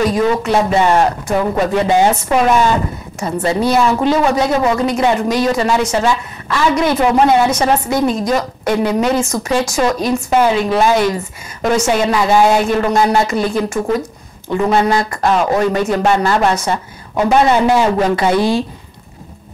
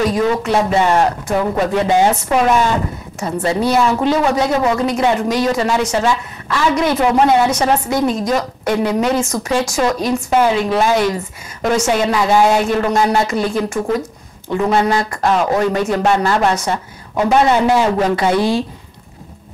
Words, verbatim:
yok labda tongwa vya diaspora Tanzania ngule kwa vyake bogi nigira rumeyo tanarishara agre to mona narishara side nijo ene Mary Supetro inspiring lives roshage nagaya kilungana klikin tukuj lungana uh, oi maiti mbana basha ombana na gwankai